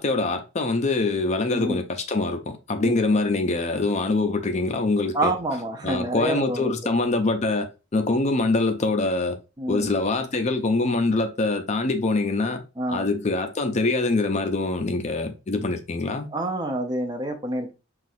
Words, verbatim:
வார்த்தையோட அர்த்தம் வந்து வழங்குறது ம். கொஞ்சம் கஷ்டமா இருக்கும். அப்படிங்கிற மாரி நீங்க எதுவும் அனுபவப்பட்டுருக்கீங்களா? உங்களுக்கு ஆமாமா. அ நெறைய கோயம்புத்தூர் அனுபவம். சம்மந்தப்பட்ட இந்த கொங்கு மண்டலத்தோட ஒரு ம். சில வார்த்தைகள் கொங்கு மண்டலத்த தாண்டி போனீங்கன்னா, ஆ. அதுக்கு அர்த்தம் தெரியாதுங்கிற மாரி எதுவும் நீங்க இது பண்ணியிருக்கீங்களா? ஆ அது நெறைய பண்ணியிருக்கேன்.